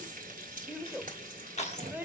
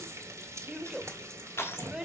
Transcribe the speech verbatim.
Here we go. Ready?